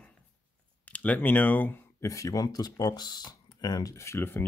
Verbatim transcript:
Let me know if you want this box and if you live in